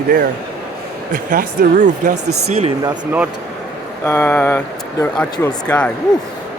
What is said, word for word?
There, that's the roof, that's the ceiling, that's not uh, the actual sky. Woo.